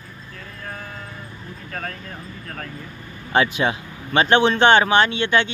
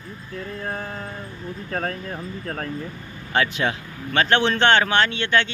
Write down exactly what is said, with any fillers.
तेरे या वो भी चलाएंगे, हम भी चलाएंगे। अच्छा, मतलब उनका अरमान ये था कि